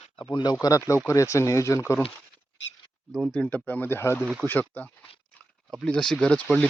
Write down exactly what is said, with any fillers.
आपण लवकरात लवकर याचं नियोजन करून दोन तीन टप्प्यामध्ये हळद विकू शकता. आपली जशी गरज पडली